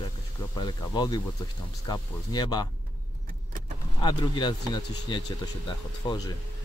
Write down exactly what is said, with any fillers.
jakaś kropelka wody, bo coś tam skapło z nieba. A drugi raz, gdy naciśniecie, to się dach otworzy.